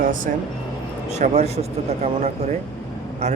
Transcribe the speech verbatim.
আছেন সবার সুস্থতা কামনা করে